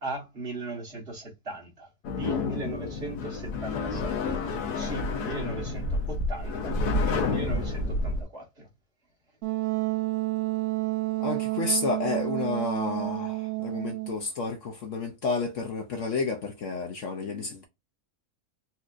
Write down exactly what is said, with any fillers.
A millenovecentosettanta, B millenovecentosettantasei, C millenovecentottanta, D millenovecentottantaquattro. Anche questa è una... un argomento storico fondamentale per, per la Lega, perché diciamo negli anni settanta